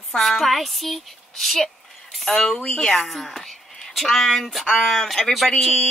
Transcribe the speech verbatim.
Some spicy chips. Oh yeah. And um, everybody.